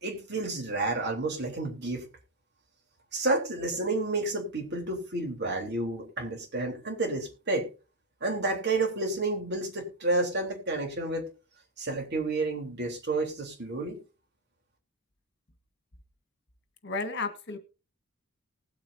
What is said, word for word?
It feels rare, almost like a gift. Such listening makes the people to feel value, understand, and the respect. And that kind of listening builds the trust and the connection with selective hearing destroys the slowly. Well, absolutely.